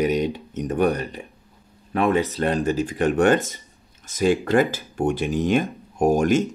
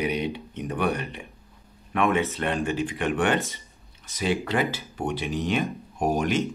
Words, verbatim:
in the world. Now let's learn the difficult words. Sacred, pujaniya, holy,